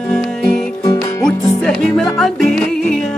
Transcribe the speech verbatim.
وتستاهلي من عندي.